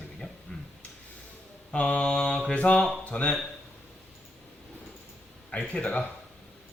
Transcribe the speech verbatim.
음. 어, 그래서 저는 알케에다가